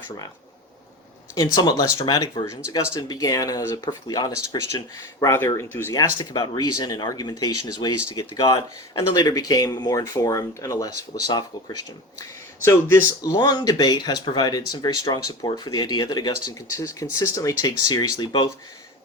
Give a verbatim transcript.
per mile. In somewhat less dramatic versions, Augustine began as a perfectly honest Christian, rather enthusiastic about reason and argumentation as ways to get to God, and then later became more informed and a less philosophical Christian. So this long debate has provided some very strong support for the idea that Augustine consistently takes seriously both